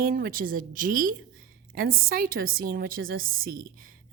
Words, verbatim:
which is a G, and cytosine, which is a C.